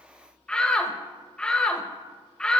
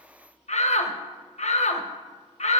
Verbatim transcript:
(no speech)